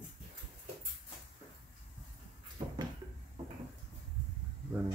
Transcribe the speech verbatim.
Running